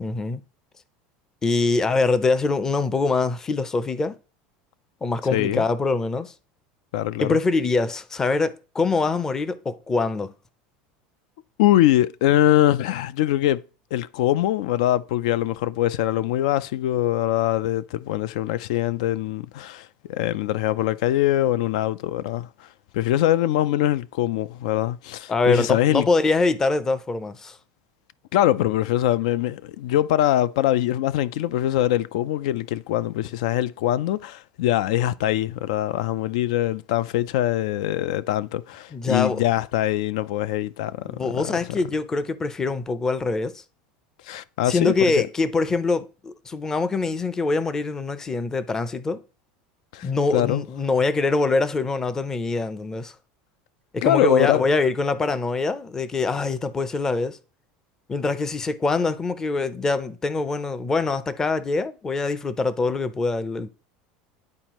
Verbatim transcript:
Ujú. Y a ver, te voy a hacer una un poco más filosófica, o más Sí, complicada por lo menos. claro, ¿Qué claro. preferirías? ¿Saber cómo vas a morir o cuándo? Uy, eh, yo creo que el cómo, ¿verdad? Porque a lo mejor puede ser algo muy básico, ¿verdad? De- te pueden hacer un accidente en- eh, mientras vas por la calle o en un auto, ¿verdad? Prefiero saber más o menos el cómo, ¿verdad? A Porque ver, si no, sabes no el... podrías evitar de todas formas. Claro, pero prefiero saber... me- me- yo para, para vivir más tranquilo prefiero saber el cómo que el, que el cuándo. Porque si sabes el cuándo, ya es hasta ahí, ¿verdad? Vas a morir en tan fecha de, de tanto. Ya, Y vo- ya hasta ahí no puedes evitar, vo- vos, ¿verdad? O sabés sea... que yo creo que prefiero un poco al revés. Ah, sí, Siento que, porque, que, por ejemplo, supongamos que me dicen que voy a morir en un accidente de tránsito. No, n- claro, no voy a querer volver a subirme a un auto en mi vida, ¿entendés? Es como que claro, voy a, voy ¿verdad? a vivir con la paranoia de que, ay, esta puede ser la vez. Mientras que si sé cuándo, es como que eh, ya tengo bueno, bueno, hasta acá llega, voy a disfrutar todo lo que pueda. el- el-